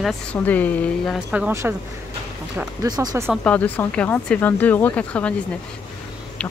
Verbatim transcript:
Là, ce sont des... il ne reste pas grand chose. Donc là, deux cent soixante par deux cent quarante, c'est vingt-deux euros quatre-vingt-dix-neuf.